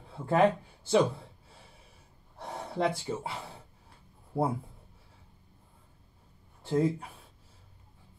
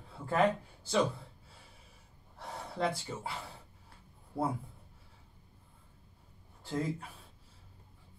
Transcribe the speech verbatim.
Okay? So, let's go. One, two,